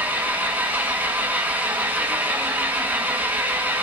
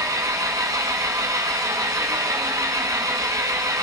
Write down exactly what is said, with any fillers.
(no speech)